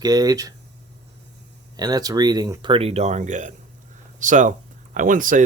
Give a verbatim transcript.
gauge, and it's reading pretty darn good. So I wouldn't say